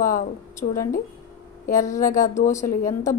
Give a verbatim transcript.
wow చూడండి ఎర్రగా దోసలు ఎంత